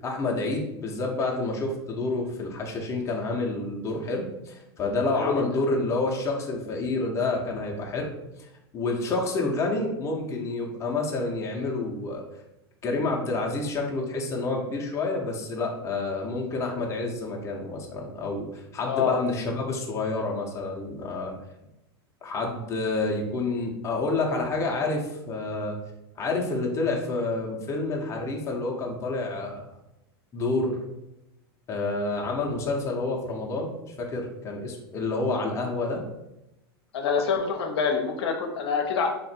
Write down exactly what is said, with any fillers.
احمد عيد بالذات بعد ما شفت دوره في الحشاشين كان عامل دور حلو، فده لو حلو عمل جدا. دور اللي هو الشخص الفقير ده كان هيبقى حلو. والشخص الغني ممكن يبقى مثلا يعملوا كريم عبد العزيز، شكله تحس ان هو كبير شويه، بس لا آه، ممكن احمد عز مكانه مثلا، او حد بقى من اه الشباب الصغيره مثلا، آه، حد يكون. اقول لك على حاجه، عارف آه، عارف اللي طلع في فيلم الحريفه اللي هو كان طالع دور، آه، عمل مسلسل هو في رمضان، مش فاكر كان اسمه، اللي هو على القهوه ده. انا الاسامي بتروح من بالي، ممكن اكون انا اكيد